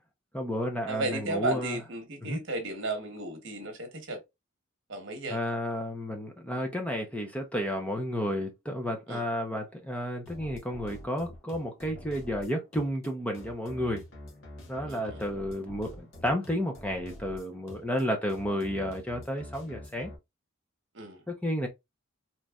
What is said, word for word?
Có bữa nà À, à, vậy thì nà theo ngủ, bạn ơ thì, ừm, cái ừm hứm. cái thời điểm nào mình ngủ thì nó sẽ thích hợp? Khoảng mấy giờ? À, mình ơ, cái này thì sẽ tùy vào mỗi người, t và, Ừm. à, và, ờ, tất nhiên thì con người có có một cái cái giờ giấc chung trung bình cho mỗi người, đó Ừm, là ừm. từ mười tám tiếng một ngày, từ mười nên là từ mười giờ cho tới sáu giờ sáng. Ừm. Tất nhiên nè